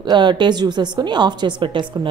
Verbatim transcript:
Taste చూసేసుకుని of చేసి పెట్టేసుకున్నారు.